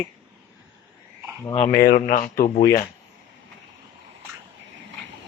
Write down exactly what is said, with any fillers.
Mga meron ng tubo yan.